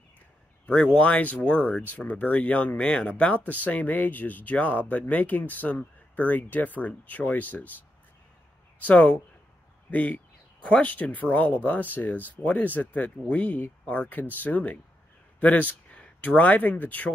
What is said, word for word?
Very wise words from a very young man, about the same age as Job, but making some very different choices. So the question for all of us is, what is it that we are consuming that is driving the choice